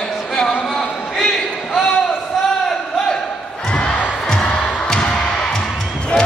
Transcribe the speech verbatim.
准备好了吗？一、二、三，来！